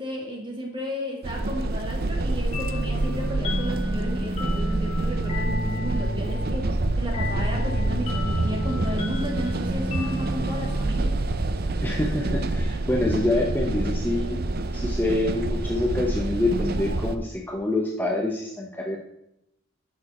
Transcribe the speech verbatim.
que yo siempre estaba conmigo al alto y él se ponía siempre a pelear con los señores y esto, entonces yo recuerdo muchísimo los viajes que, que la pasaba era peleando a mi familia con todo el mundo, yo no sé si es una mamá con todas las familias. Bueno, eso ya depende, eso sí sucede en muchas ocasiones, depende de cómo estén como los padres, si están cargando